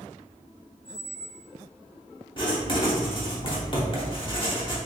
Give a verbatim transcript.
(no speech)